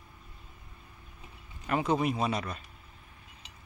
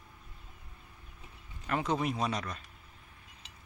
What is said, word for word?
เอามันก็มีหัวนัดวะ